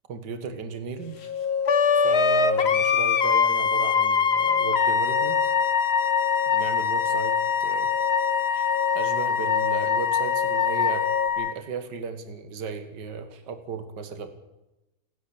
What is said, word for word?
كمبيوتر انجينيرنج. فالمشروع بتاعي يعني عبارة عن ويب ديفلوبمنت، بنعمل ويب سايت أشبه بالويب سايتس اللي هي بيبقى فيها فريلانسنج زي أبورك مثلا.